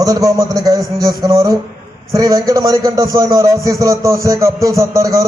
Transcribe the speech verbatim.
మొదటి బహుమతిని కైవసం చేసుకున్నవారు శ్రీ వెంకట మణికంఠ స్వామి వారి ఆశీస్సులతో షేక్ అబ్దుల్ సత్తార్ గారు.